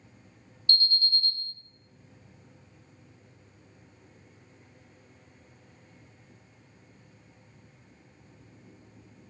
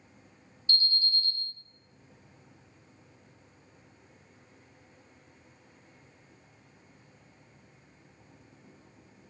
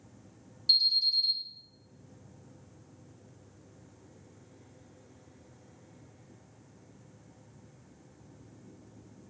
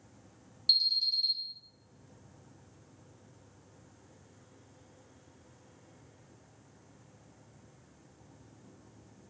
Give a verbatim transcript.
(no speech)